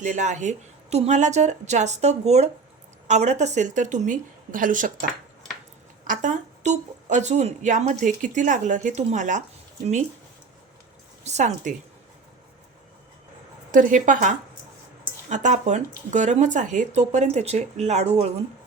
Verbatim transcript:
घातलेला आहे. तुम्हाला जर जास्त गोड आवडत असेल तर तुम्ही घालू शकता. आता तूप अजून यामध्ये किती लागलं हे तुम्हाला मी सांगते. तर हे पहा, आता आपण गरमच आहे तोपर्यंत त्याचे लाडू वळवून